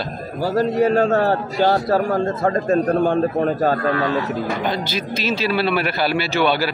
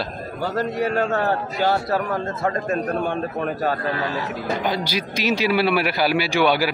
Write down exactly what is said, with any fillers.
वजन जी इन्हां दा चार चार मन साढ़े तीन तीन मन पौने चार चार मन करीब जी तीन तीन मन मेरे ख्याल में जो अगर